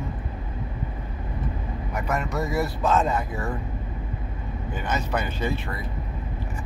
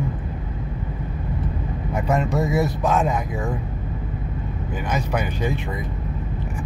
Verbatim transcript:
I find a pretty good spot out here. Be nice to find a shade tree.